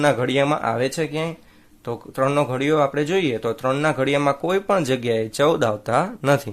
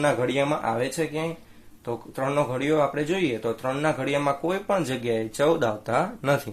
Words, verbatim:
ના ઘડિયામાં આવે છે ક્યાંય? તો ત્રણનો ઘડિયો આપણે જોઈએ તો ત્રણના ઘડિયામાં કોઈ પણ જગ્યાએ ચૌદ આવતા નથી.